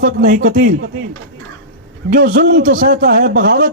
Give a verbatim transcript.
नहीं कतील, जो जुल्म तो सहता है बगावत